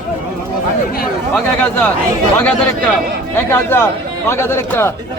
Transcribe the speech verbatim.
এক হাজার এক হাজার একটা এক হাজার এক হাজার একটা